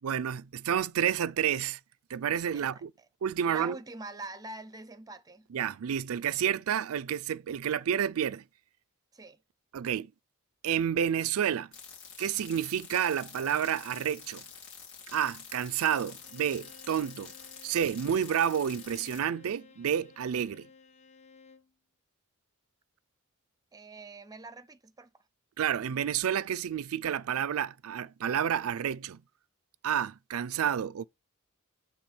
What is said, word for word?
Bueno, estamos tres a tres. ¿Te parece la u- última La ronda? última, la, la del desempate. Ya, listo. El que acierta, el que se, el que la pierde, pierde. Sí. Ok. En Venezuela, ¿qué significa la palabra arrecho? A, cansado. B, tonto. C, muy bravo o impresionante. D, alegre. Eh, ¿me la repites, por favor? Claro, en Venezuela, ¿qué significa la palabra, a- palabra arrecho? A, cansado o